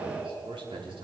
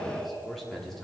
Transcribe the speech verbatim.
Of course, that is